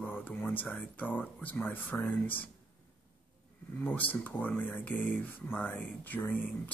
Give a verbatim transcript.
Well, the ones I thought was my friends. Most importantly, I gave my dream